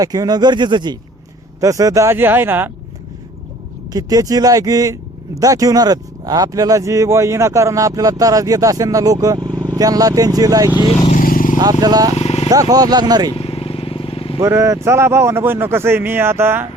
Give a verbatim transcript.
दाखवणं गरजेचंच आहे. तसं दाजी आहे ना की त्याची लायकी दाखवणारच. आपल्याला जे व विनाकारण आपल्याला त्रास देत असेल ना लोक, त्यांना त्यांची लायकी आपल्याला दाखवावंच लागणार आहे. बरं चला भावानं बहिणीनं, कसं आहे मी आता